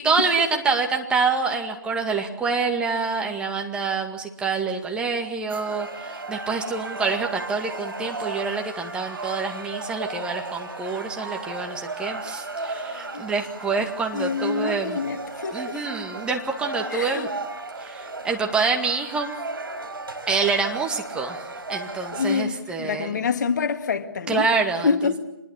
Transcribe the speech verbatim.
Toda la vida he cantado, he cantado en los coros de la escuela, en la banda musical del colegio. Después estuve en un colegio católico un tiempo y yo era la que cantaba en todas las misas, la que iba a los concursos, la que iba a no sé qué. Después cuando tuve... ujú, Después cuando tuve el papá de mi hijo, él era músico. Entonces, La este... combinación perfecta. Claro, entonces